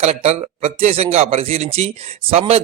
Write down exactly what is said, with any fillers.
collector ప్రత్యక్షంగా పరిశీలించి సంబంధిత